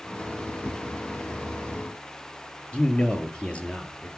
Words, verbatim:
You know he has not.